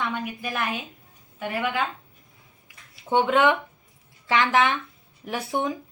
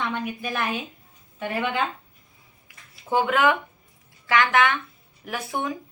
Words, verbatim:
सामान घेतलेलं आहे. तर हे बघा, खोबरं, कांदा, लसूण,